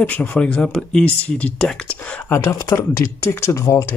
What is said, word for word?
For example, E C detect, adapter detected voltage.